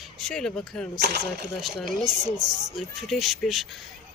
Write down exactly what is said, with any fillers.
Şöyle bakar mısınız arkadaşlar, nasıl fresh bir